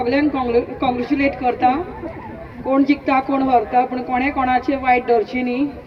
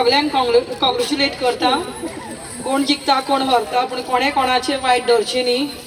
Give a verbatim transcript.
सगळ्यांक कॉंग्रेच्युलेट करता. कोण जिखता कोण हरता पूण कोणे कोणाचे वायट धरचे न्ही.